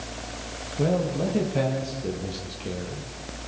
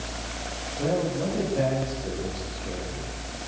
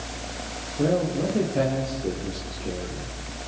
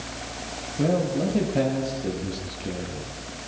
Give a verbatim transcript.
Well, let me pass the Missus Jones.